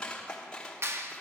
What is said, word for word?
(no speech)